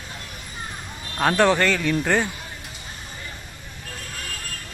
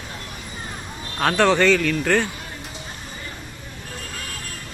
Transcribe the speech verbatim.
அந்த வகையில் இன்று